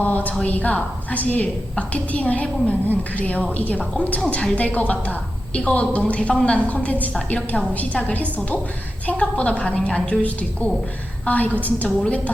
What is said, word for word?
어, 저희가 사실 마케팅을 해보면은 그래요. 이게 막 엄청 잘 될 것 같아. 이거 너무 대박난 컨텐츠다. 이렇게 하고 시작을 했어도 생각보다 반응이 안 좋을 수도 있고, 아 이거 진짜 모르겠다